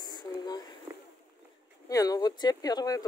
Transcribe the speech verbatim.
Не, ну вот те первые